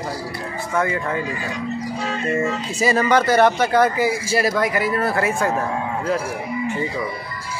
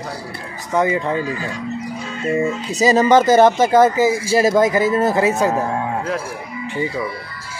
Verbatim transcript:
सतावी अठावी litre ते इसे number ते रब्ता करके जेडे भाई खरीदने खरीद सकता है। ठीक हो गया।